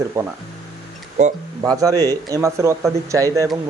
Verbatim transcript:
পোনা। বাজারে এ মাছের অত্যাধিক চাহিদা এবং